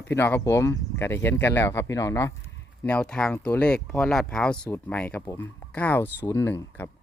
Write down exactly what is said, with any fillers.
พี่น้องครับผมก็ได้เห็นกันแล้วครับพี่น้องเนาะแนวทางตัวเลขพ่อลาดพร้าวสูตรใหม่ครับผมเก้าศูนย์หนึ่งครับ